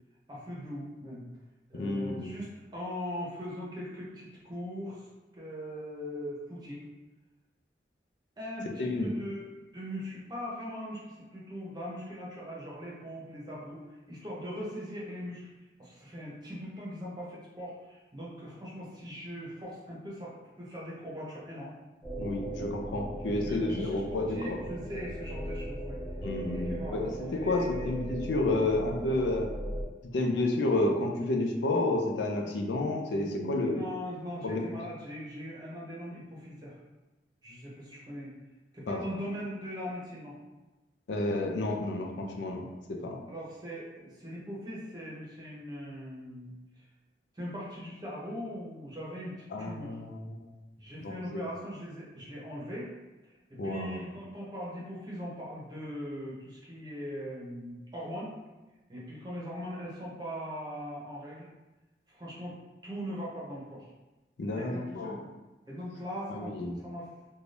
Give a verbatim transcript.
un peu doux. Euh, Hmm. juste en faisant quelques petites courses, euh, footing, un petit C'était peu une. de, de muscu, pas vraiment la muscu, c'est plutôt dans la muscu naturelle, genre les pompes, les abdos, histoire de ressaisir les muscles. Parce que ça fait un petit bout de temps qu'ils n'ont pas fait de sport. Donc, euh, franchement, si je force un peu, ça peut faire des courbatures énormes. Oui, je comprends. Tu essaies Vu de que je faire suis au poids du sportif, corps. je sais ce genre de choses, oui. Et Hmm. Ouais, voilà. c'était quoi? C'était une Et blessure euh, un peu. euh, C'était une blessure euh, quand tu fais du sport? C'était un accident? C'est c'est quoi le non, non, j'ai été problème? malade, j'ai j'ai eu un adénome hypophysaire. Je ne sais pas si tu connais. T'es pas dans le domaine de la médecine, non? Euh, non, non, non, franchement, non, c'est pas. Alors, c'est c'est l'hypophyse, c'est une, c'est une, euh, c'est une partie du cerveau où j'avais une petite tumeur. Ah, J'ai fait donc une c'est. opération, je les ai- je l'ai enlevée. Et puis, Waouh. quand on parle d'hypophyse, on parle de tout ce qui est euh, hormones. Et puis, quand les hormones, elles sont pas en règle, franchement, tout ne va pas dans le corps. Et donc, euh, D'accord. et donc là, ça Ah m'a, oui. ça m'a